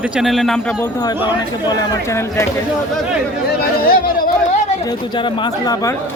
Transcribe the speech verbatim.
চ্যানেলের নামটা বলতে হয় বা অনেকে বলে আমার চ্যানেল দেখে, যেহেতু যারা মাছ লাভার